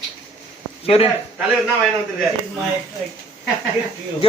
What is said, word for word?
Sorry. This is my gift to you.